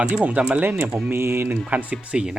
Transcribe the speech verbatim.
ก่อนที่ผมจะมาเล่นเนี่ยผมมีหนึ่งพันสิบสี่